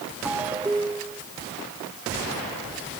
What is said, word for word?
(no speech)